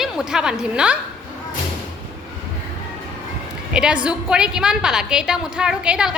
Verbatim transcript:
মুঠা বান্ধিম ন এটা যোগ কৰি কিমান পালা কেইটা মুঠা আৰু কেইডাল